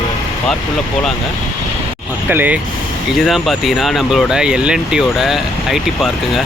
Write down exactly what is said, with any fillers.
பார்க்குள்ளே போகலாங்க. மக்களே, இதுதான் பார்த்தீங்கன்னா நம்மளோட எல்என்டியோட ஐடி பார்க்குங்க.